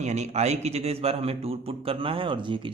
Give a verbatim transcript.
यानी आई की जगह इस बार हमें टू पुट करना है और जे की